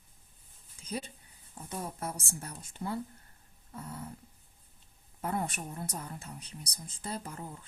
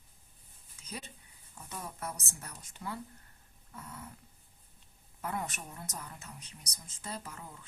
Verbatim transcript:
Тэгэхээр одоо байгуулсан байгуулт маань баруун уршиг гурван зуун арван таван хэмээн сунaltaй, баруун